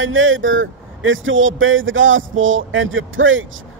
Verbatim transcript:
my neighbor is to obey the gospel and to preach